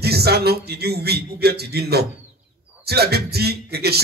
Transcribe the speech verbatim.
dis ça non, tu dis oui, ou bien tu dis non. Si la Bible dit quelque chose,